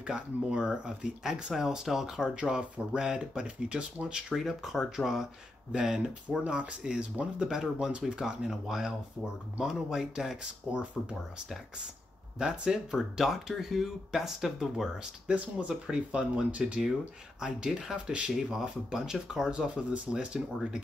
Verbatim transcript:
gotten more of the Exile style card draw for red, but if you just want straight up card draw, then Fornox is one of the better ones we've gotten in a while for mono white decks or for Boros decks. That's it for Doctor Who Best of the Worst. This one was a pretty fun one to do. I did have to shave off a bunch of cards off of this list in order to